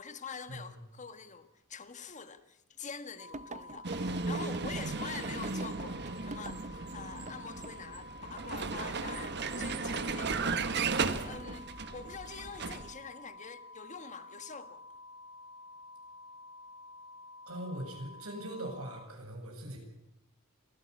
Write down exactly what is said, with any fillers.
我是从来都没有喝过那种成副的煎的那种中药，然后我也从来没有做过什么呃按摩推拿、拔罐啊这些这些。嗯，我不知道这些东西在你身上，你感觉有用吗？有效果吗？呃，我觉得针灸的话，可能我自己